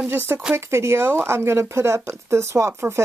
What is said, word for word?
Just a quick video. I'm going to put up the swap for